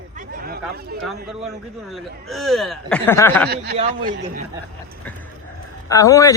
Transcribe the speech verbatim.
કામ કરવાનું કીધું ને એટલે આમ હોય ગયું આ હું